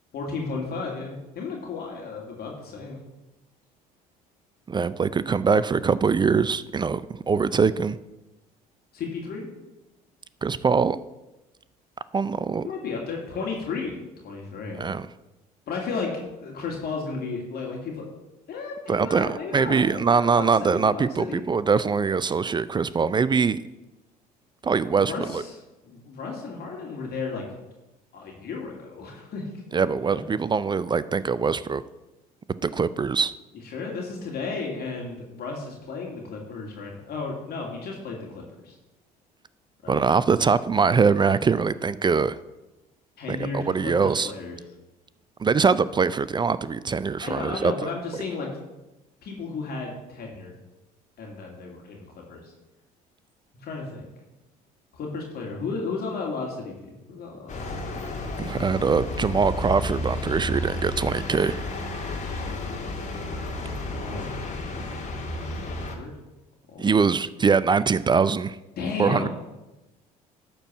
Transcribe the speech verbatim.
fourteen point five, yeah. Him and Kawhi are about the same. Then Blake could come back for a couple of years, you know, overtake him. C P three? Chris Paul, I don't know. He might be out there. twenty-three. twenty-three. Yeah. But I feel like Chris Paul's going to be, like, like people... Eh, I think maybe, nah, nah, not that, not people. People would definitely associate Chris Paul. Maybe, probably Westbrook. Russ, Russ and Harden were there, like, a year ago. Yeah, but West, people don't really, like, think of Westbrook with the Clippers. You sure? This is today, and Russ is playing the Clippers, right? Oh, no, he just played the Clippers. Right? But off the top of my head, man, I can't really think of, think of nobody else. Players. They just have to play for it. They don't have to be tenured for it. No, no, I'm just saying, like, people who had tenure and then they were in Clippers. I'm trying to think. Clippers player. Who, who was on that Lob City team? Who was on that? Had uh, Jamal Crawford, but I'm pretty sure he didn't get twenty K. He was, he had nineteen thousand four hundred.